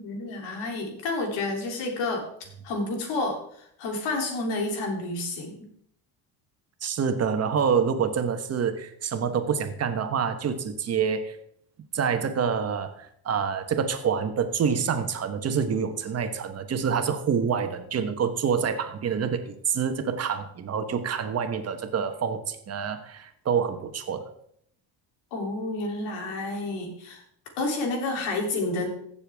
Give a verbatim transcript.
原来，但我觉得这是一个很不错、很放松的一场旅行。是的，然后如果真的是什么都不想干的话，就直接在这个呃这个船的最上层呢，就是游泳池那一层呢，就是它是户外的，就能够坐在旁边的这个椅子、这个躺椅，然后就看外面的这个风景啊，都很不错的。哦，原来，而且那个海景的